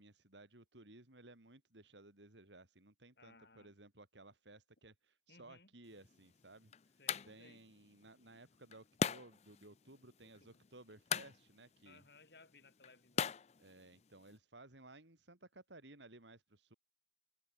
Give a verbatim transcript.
minha cidade, o turismo ele é muito deixado a desejar, assim, não tem tanta, ah. por exemplo, aquela festa que é só uhum. aqui, assim, sabe? Sim, tem, na, na época da outubro, de outubro tem as Oktoberfest, né? Que, uhum, já vi na televisão. É, então, eles fazem lá em Santa Catarina, ali mais pro sul.